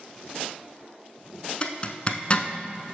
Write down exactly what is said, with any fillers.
(no speech)